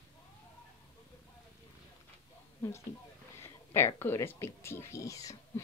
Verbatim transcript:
Let's see. Barracudas, big teethies.